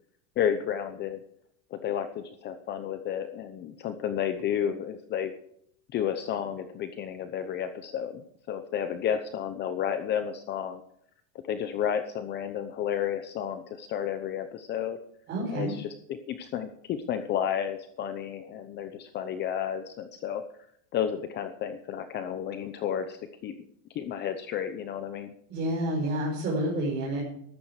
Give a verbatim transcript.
very grounded, but they like to just have fun with it. And something they do is they do a song at the beginning of every episode. So if they have a guest on, they'll write them a song, but they just write some random hilarious song to start every episode. Okay. And it's just, it keeps things, keeps things light, it's funny, and they're just funny guys. And so those are the kind of things that I kind of lean towards to keep keep my head straight, you know what I mean? Yeah, yeah, absolutely. And it